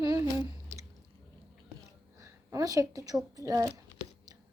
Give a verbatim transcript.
Hı hı. Ama şekli çok güzel.